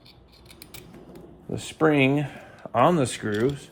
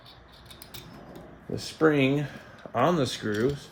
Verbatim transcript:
the spring on the screws.